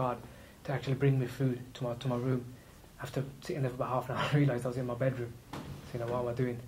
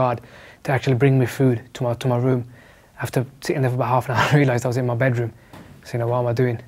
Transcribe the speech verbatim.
God to actually bring me food to my, to my room. After sitting there for about half an hour, I realised I was in my bedroom. So, you know, what am I doing?